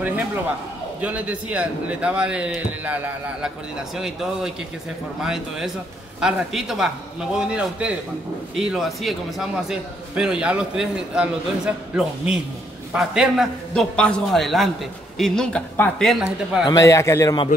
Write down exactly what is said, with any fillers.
Por ejemplo, va, yo les decía, les daba la, la, la, la coordinación y todo, y que, que se formara y todo eso. Al ratito, va, me voy a venir a ustedes, va. Y lo hacía, comenzamos a hacer, pero ya a los tres, a los dos, lo mismo. Paterna, dos pasos adelante. Y nunca, paterna, gente para... No me digas que salieron más brutos.